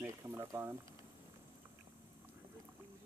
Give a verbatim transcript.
Snake coming up on him.